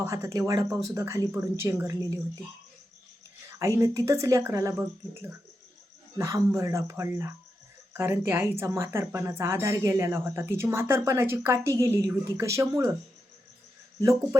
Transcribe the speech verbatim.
हातातले वडापाव सुद्धा खाली पडून चेंगरलेले होते. आईनं तिथंच लेकराला बघितलं ना हंबरडा फोडला. कारण त्या आईचा म्हातारपणाचा आधार गेलेला होता. तिची म्हातारपणाची काठी गेलेली होती. कशामुळं? लोक